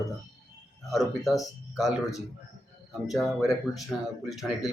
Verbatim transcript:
आरोपितास काल रोजी आमच्या वैराग पोलीस ठाणे